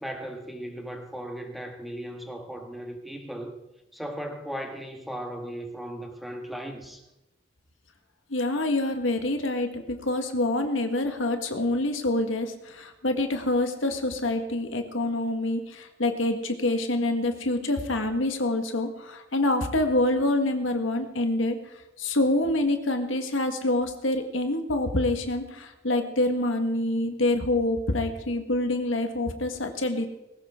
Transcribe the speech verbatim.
battlefield but forget that millions of ordinary people suffered quietly far away from the front lines. Yeah, you are very right because war never hurts only soldiers, but it hurts the society, economy, like education and the future families also. And after World War Number One ended, so many countries has lost their young population, like their money, their hope, like rebuilding life after such a death.